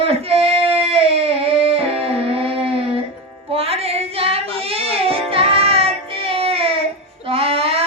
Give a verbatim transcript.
পরে যাবি